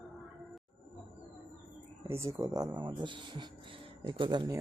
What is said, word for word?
এই যে কোদাল আমাদের, এই কোদাল নিয়ে